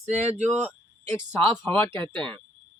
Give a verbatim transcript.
से जो एक साफ हवा कहते हैं